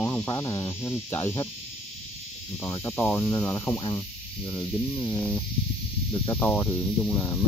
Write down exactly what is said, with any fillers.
Không phá là nó chạy hết, toàn là cá to nên là nó không ăn, giờ là dính được cá to thì nói chung là